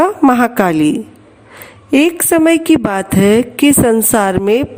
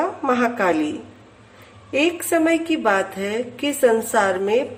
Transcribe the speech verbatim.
महाकाली। एक समय की बात है कि संसार में